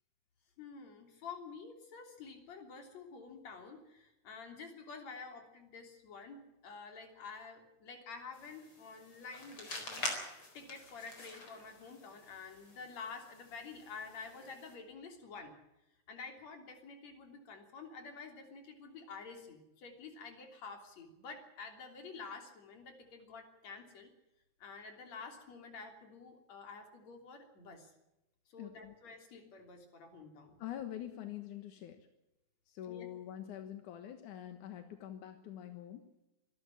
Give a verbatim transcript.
Hmm. For me, it's a sleeper bus to hometown, and just because why I opted this one, uh, like I like I have an online basically ticket for a train for my hometown, and the last, the very, and I was at the waiting list one, and I thought definitely it would be confirmed. Otherwise, definitely it would be R A C. So at least I get half seat. But at the very last moment, the ticket got cancelled, and at the last moment, I have to do, uh, I have to go for bus. So Okay. that's why sleeper bus for a hometown. I have a very funny incident to share. Yes. So once I was in college and I had to come back to my home.